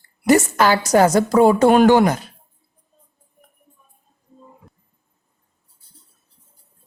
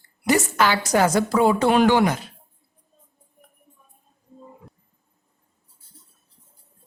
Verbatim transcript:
This acts as a proton donor.